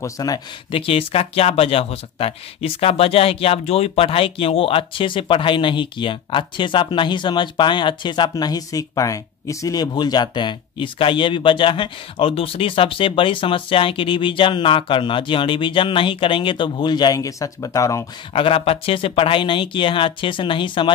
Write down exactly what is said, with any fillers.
Question है। देखिए इसका क्या वजह हो सकता है, इसका वजह है कि आप जो भी पढ़ाई किए वो अच्छे से पढ़ाई नहीं किए, अच्छे से आप नहीं समझ पाए, अच्छे से आप नहीं सीख पाए, इसीलिए भूल जाते हैं, इसका ये भी वजह है। और दूसरी सबसे बड़ी समस्या है कि रिवीजन ना करना। जी हाँ, रिवीजन नहीं करेंगे तो भूल जाएंगे, सच बता रहा हूँ। अगर आप अच्छे से पढ़ाई नहीं किए हैं, अच्छे से नहीं समझ